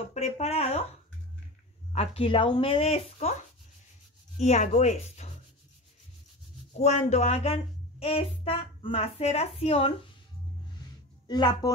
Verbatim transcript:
preparado, aquí la humedezco y hago esto. Cuando hagan esta maceración, la ponen